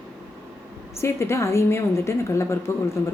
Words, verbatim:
சேர்த்துட்டு அதையுமே வந்துட்டு இந்த கடலைப்பருப்பு உளுத்தம்பருப்பு